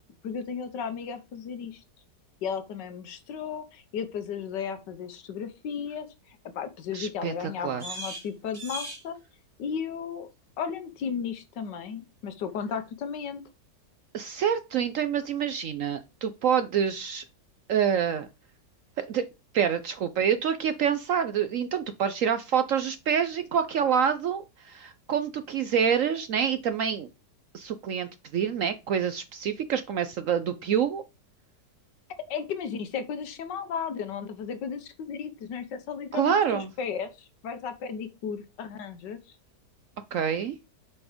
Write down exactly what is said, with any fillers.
Porque eu tenho outra amiga a fazer isto. E ela também me mostrou, e eu depois ajudei a fazer as fotografias. Epá, depois eu vi que ela ganhava uma pipa de massa e eu, olha, meti-me nisto também. Mas estou a contar que tu também entra. Certo, então, mas imagina, tu podes... Uh, de, Espera, desculpa, eu estou aqui a pensar. Então, tu podes tirar fotos dos pés em qualquer lado, como tu quiseres, né? E também, se o cliente pedir, né? Coisas específicas, como essa da, do piugo. É, é que imagina, isto é coisas sem maldade. Eu não ando a fazer coisas esquisitas, não? Isto é só limpar claro. Os pés, vais à pedicure, arranjas. Ok.